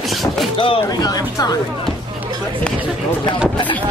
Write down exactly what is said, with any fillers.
Let's go. Here we go, every time.